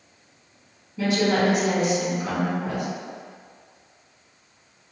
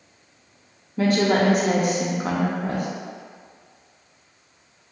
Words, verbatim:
Would you let me taste and converse?